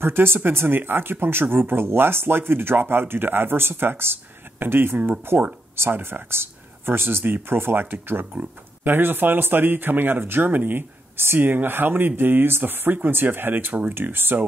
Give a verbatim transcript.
Participants in the acupuncture group were less likely to drop out due to adverse effects and to even report side effects versus the prophylactic drug group. Now here's a final study coming out of Germany seeing how many days the frequency of headaches were reduced. So